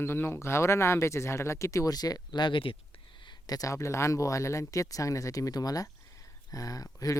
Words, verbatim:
गावरान आंब्याच्या झाडाला किती वर्षे लागत आहेत त्याचा आपल्याला अनुभव आलेला आणि तेच सांगण्यासाठी मी तुम्हाला व्हिडिओ